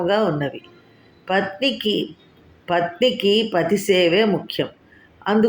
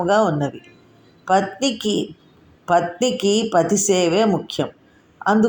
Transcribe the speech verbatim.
ఉన్నవి. పత్నికి పత్నికి పతి సేవే ముఖ్యం. అందు